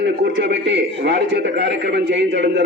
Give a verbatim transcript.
కూర్చోబెట్టి వారి చేత కార్యక్రమం చేయించడం